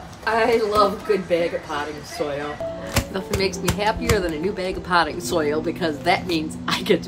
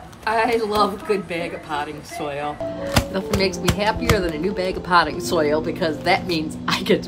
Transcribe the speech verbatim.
I love a good bag of potting soil. Nothing makes me happier than a new bag of potting soil because that means I get to